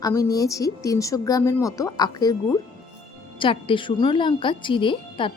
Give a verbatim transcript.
আমি নিয়েছি তিনশো গ্রামের মতো আখের গুড়, চারটে শুকনো লঙ্কা চিড়ে তার